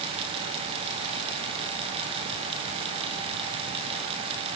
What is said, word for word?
(no speech)